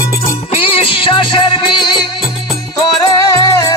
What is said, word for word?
বিশ্বাসের